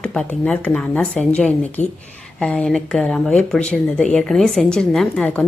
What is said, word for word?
பார்த்தீங்கன்னா அதுக்கு நான் தான் செஞ்சேன் இன்றைக்கி. எனக்கு ரொம்பவே பிடிச்சிருந்தது. ஏற்கனவே செஞ்சுருந்தேன். அதுக்கு வந்து